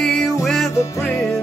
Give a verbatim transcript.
with a friend.